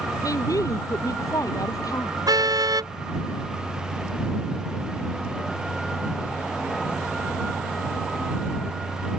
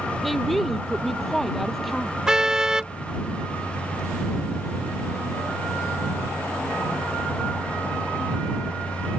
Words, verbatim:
They really put me quite out of time.